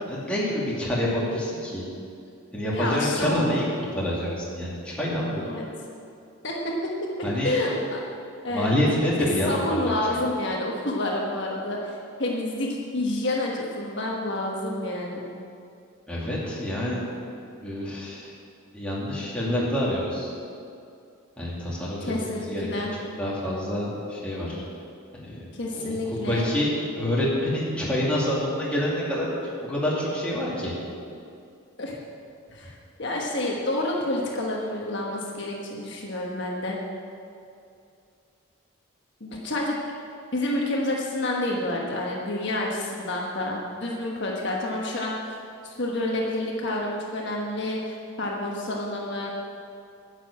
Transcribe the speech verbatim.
Ne gibi bir kâr yapabilirsin ki? Hani, Ya, yapacağın kârla neyi su. kurtaracaksın yani? Çayla mı? Evet. Hani, Evet, maliyeti bir de nedir ya bu sabun kadar çayın? lazım yani okullara bu arada. Temizlik, hijyen açısından lazım yani. Evet, yani, üf, yanlış yerlerde arıyoruz. Hani, tasarruf yapmamız gereken Kesinlikle. çok daha fazla şey var. Hani, o Kesinlikle. okuldaki öğretmenin çayına sabununa gelene kadar o kadar çok şey var ki. Ya, işte, doğru politikaların uygulanması gerektiğini düşünüyorum ben de. Sadece bizim ülkemiz açısından değil bu arada, hani, dünya açısından da düzgün politikalar. Tamam, şu an sürdürülebilirlik kavramı çok önemli, karbon salınımı